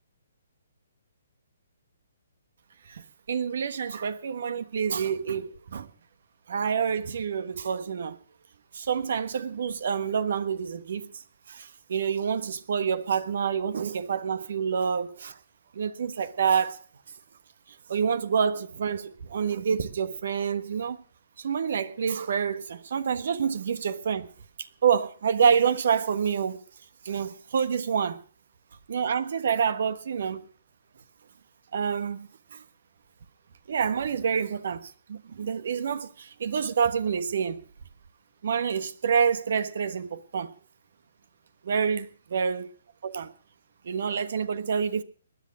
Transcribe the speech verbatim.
In relationship, I feel money plays a, a priority role because you know sometimes some people's um, love language is a gift. You know, you want to spoil your partner, you want to make your partner feel loved, you know, things like that. Or you want to go out to friends on a date with your friends, you know. So money like plays priority. Sometimes you just want to gift your friend. Oh, my guy, you don't try for me, oh. You know, hold this one. You know, and things like that. But you know, um, yeah, money is very important. It's not. It goes without even a saying. Money is stress, stress, stress important. Very, very important. Do not let anybody tell you different.